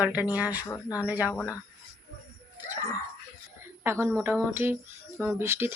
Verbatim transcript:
জলটা নিয়ে আসবো, নাহলে যাবো না। চলো, এখন মোটামুটি বৃষ্টি